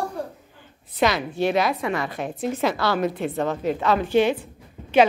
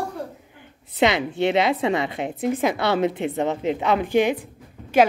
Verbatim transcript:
Sən yerə, sən arxaya. Çünki sən Amil tez cavab verdi. Amil, keç. Gəl.